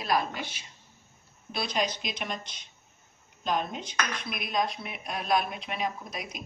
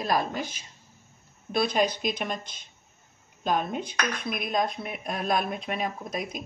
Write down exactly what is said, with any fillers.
लाल मिर्च, दो चाय के चम्मच लाल मिर्च, कश्मीरी लाल मिर्च लाल मिर्च मैंने आपको बताई थी,